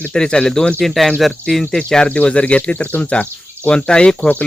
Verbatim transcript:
तरी चालेल. दोन तीन टाइम जर तीन ते चार दिवस जर घेतली तर तुमचा कोणताही खोकला